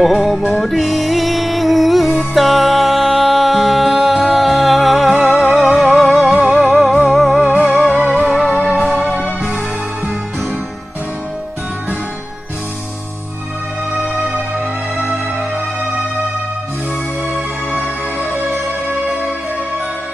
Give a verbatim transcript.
子守た